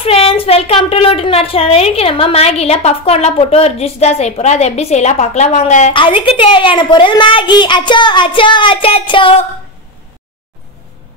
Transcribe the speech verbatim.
Friends, welcome to Loading Our channel. இன்னைக்கு நம்ம மேகில பாப்கார்ன்லாம் போட்டு ஒரு டிஷ் தான் செய்ய போறோம். அது எப்படி செய்யலாம் பார்க்கலாம் வாங்க. அதுக்கு தேவையான பொருள் மேகி. அச்சோ அச்சோ அச்சோ.